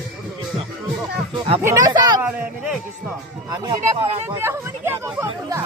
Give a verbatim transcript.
ভিন্ন চাওক আমি দেই কৃষ্ণ আমি